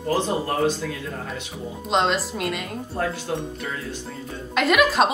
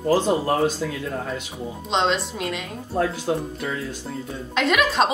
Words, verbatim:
What was the lowest thing you did in high school? Lowest meaning? Like just the dirtiest thing you did. I did a couple